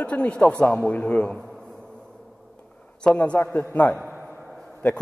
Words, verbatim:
Er wollte nicht auf Samuel hören, sondern sagte, nein,